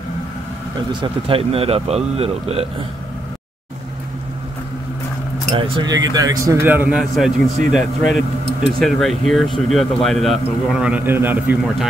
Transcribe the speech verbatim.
I just have to tighten that up a little bit. Alright, so if you get that extended out on that side, you can see that threaded is headed right here, so we do have to line it up, but we want to run it in and out a few more times.